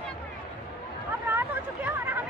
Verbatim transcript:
अब रात हो चुकी है और हमें